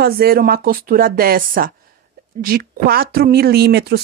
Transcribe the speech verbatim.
fazer uma costura dessa de quatro milímetros